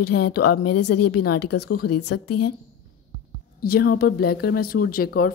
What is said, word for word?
हैं तो आप मेरे ज़रिए भी इन आर्टिकल्स को ख़रीद सकती हैं। यहाँ पर ब्लैक कलर में सूट जैकॉर्ड